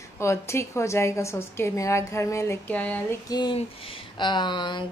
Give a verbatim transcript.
और ठीक हो जाएगा सोच के मेरा घर में लेके आया, लेकिन